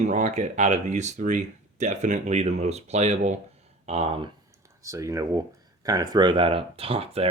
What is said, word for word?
Rocket out of these three, definitely the most playable. Um, so, you know, we'll kind of throw that up top there.